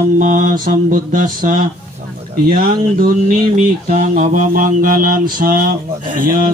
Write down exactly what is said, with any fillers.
Sama Sambuddhassa yang dunimikang awamanggalan sa ya